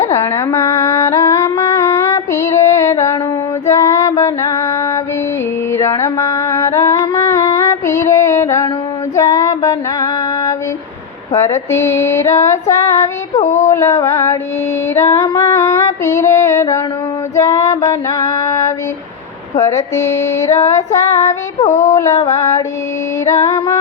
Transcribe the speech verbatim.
રણમાં રામા પીરે રણુજા બનાવી, રણમાં રામા પીરે રણુજા બનાવી, ફરતી રચાવી ફૂલવાડી રામા પીરે રણુજા બનાવી, ફરતી રચાવી ફૂલવાડી રામા